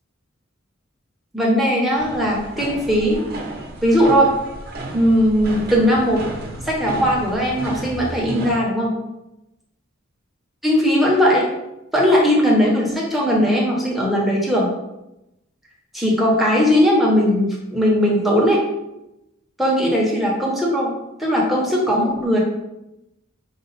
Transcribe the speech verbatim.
Vấn đề nhá là kinh phí, ví dụ thôi, ừm, từng năm một sách giáo khoa của các em học sinh vẫn phải in ra đúng không? Kinh phí vẫn vậy, vẫn là in gần đấy quyển sách cho gần đấy em học sinh ở gần đấy trường. Chỉ có cái duy nhất mà mình mình mình tốn này, tôi nghĩ đấy chỉ là công sức thôi, tức là công sức có một người